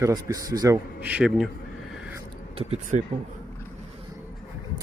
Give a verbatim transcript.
Раз взяв щебню, то підсипав.